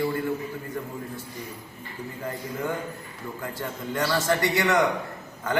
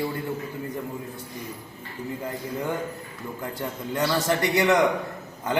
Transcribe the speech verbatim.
एवढी लोक तुम्ही जमवली नसती. तुम्ही काय केलं? लोकांच्या कल्याणासाठी केलं. आलं